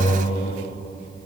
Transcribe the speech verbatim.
(no speech)